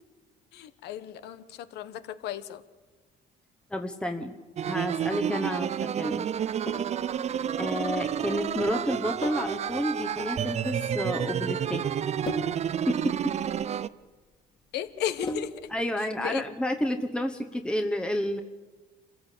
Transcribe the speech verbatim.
أي- اه انت شاطرة مذاكرة كويس اهو. طب استني، هسألك أنا على سؤال. آه كانت مرات البطل على طول بيخليها تلبس آه، اوبليتيه. ايه؟ ايوه ايوه، عارف ايه؟ الحاجات اللي بتتلبس في الكت ال... ال...